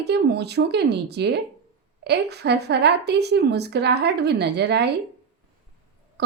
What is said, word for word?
के मूंछों के नीचे एक फरफराती सी मुस्कुराहट भी नजर आई।